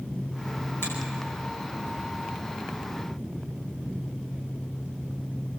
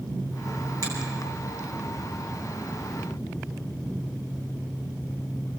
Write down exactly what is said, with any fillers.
(no speech)